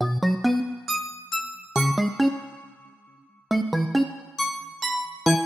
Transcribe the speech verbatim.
(no speech)